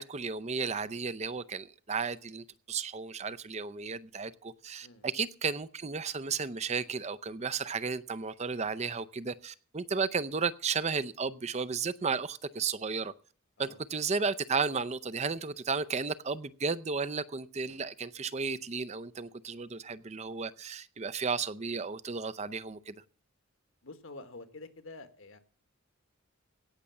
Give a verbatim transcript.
اليومية العادية اللي هو كان العادي اللي أنتم بتصحوا ومش عارف اليوميات بتاعتكم، إمم. أكيد كان ممكن يحصل مثلًا مشاكل أو كان بيحصل حاجات أنت معترض عليها وكده، وأنت بقى كان دورك شبه الأب شوية بالذات مع أختك الصغيرة، فأنت إمم. كنت إزاي بقى بتتعامل مع النقطة دي؟ هل أنت كنت بتتعامل كأنك أب بجد والّا كنت لأ، كان في شوية لين أو أنت ما كنتش برضه بتحب اللي هو يبقى في عصبية أو تضغط عليهم وكده؟ بُص، هو هو كده، كده ي